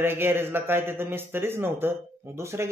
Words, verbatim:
गॅरेजला काय तिथं मिस्त्रीच नव्हतं, मग दुसऱ्या